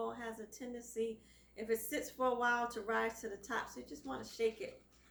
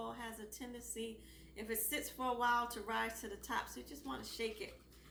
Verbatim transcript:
has a tendency, if it sits for a while, to rise to the top. So you just want to shake it